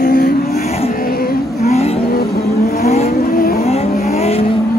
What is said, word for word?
(no speech)